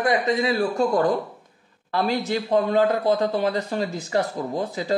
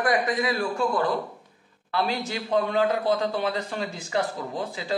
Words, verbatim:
একটা জিনিস লক্ষ্য করো, আমি যে ফর্মুলাটার কথা তোমাদের সঙ্গে ডিসকাস করব সেটা